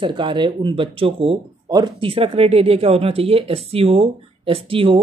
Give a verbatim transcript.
सरकार है उन बच्चों को, और तीसरा क्राइटेरिया क्या होना चाहिए, एससी हो, एसटी हो